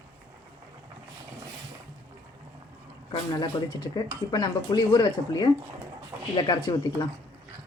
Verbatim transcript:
குழம்பு நல்லா கொதிச்சிட்ருக்கு. இப்போ நம்ம புளி ஊற வச்ச புளியை இதில் கரைச்சி ஊற்றிக்கலாம்.